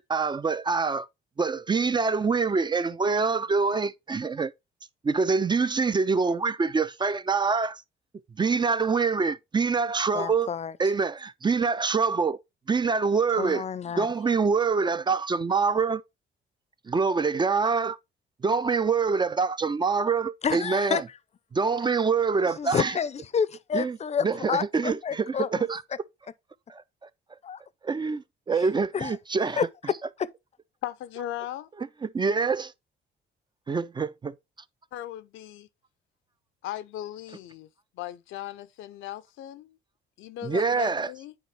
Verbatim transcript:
Uh, but uh, but be not weary in well doing, because in due season you're gonna reap if you faint not. Be not weary, be not troubled. Amen. Be not troubled, be not worried. Don't be worried about tomorrow. Glory to God. Don't be worried about tomorrow. Amen. Don't be worried about Prophet Jarrell? Yes. Her would be I Believe by Jonathan Nelson. You know that yeah. melody?